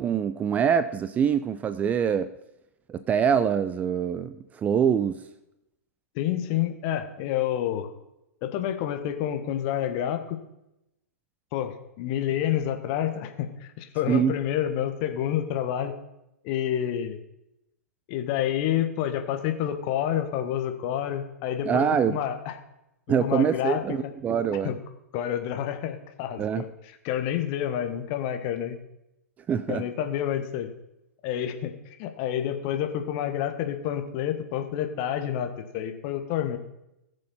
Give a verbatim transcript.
com, com apps, assim, com fazer telas, uh, flows? Sim, sim. É, eu, eu também comecei com, com design gráfico, pô, milênios atrás. Acho que foi o meu Sim. primeiro, meu segundo trabalho. E, e daí, pô, já passei pelo Corel, o famoso Corel. Aí depois fui Ah, para eu, uma, fui para eu uma comecei também gráfica. agora, ué. Corel Draw é clássico. É. Quero nem ver mais, nunca mais, quero nem, quero nem saber mais disso aí. Aí, aí depois eu fui para uma gráfica de panfleto, panfletagem, nossa, isso aí foi o tormento.